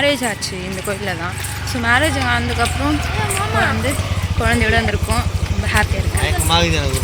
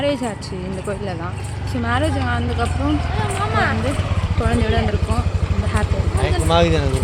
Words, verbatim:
Marriage ஆச்சு இந்த கோயிலில் தான். ஸோ மேரேஜ் ஆனதுக்கப்புறம் வந்து குழந்தையோட வந்திருக்கோம். ரொம்ப ஹாப்பியாக இருக்கேன்.